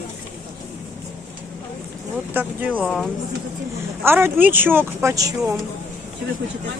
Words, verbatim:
Вот так дела. А родничок почем?